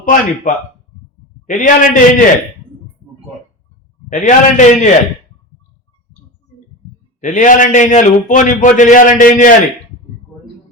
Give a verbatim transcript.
నిప్ప నిప్ప తెలియాలంటే ఏం చేయాలి? తెలియాలంటే ఏం చేయాలి? తెలియాలంటే ఏం చేయాలి? ఉప్పో నిప్పో తెలియాలంటే ఏం చేయాలి?